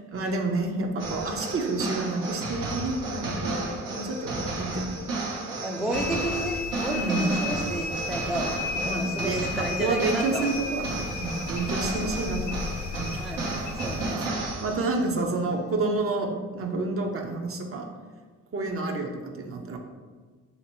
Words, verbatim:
まあでもね、やっぱこう悪しき風習をなくしていくね、ちょっと合理的にね、合理的に過ごしていきたいと、まあそれ言ったらいただけなと勉強してほしいなと。はい、そうまたなんかさ、その子供のなんか運動会の話とかこういうのあるよとかっていうのあったら